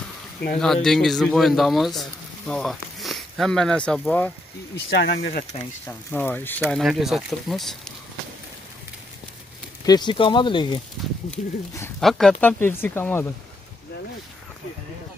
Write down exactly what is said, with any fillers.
Dengizni boyundamız. Hemen hesaba. İşçayla gözetmeyin işçayla. İşçayla gözettirmiz. Pepsi kalmadı leki. Hakikaten Pepsi kalmadı.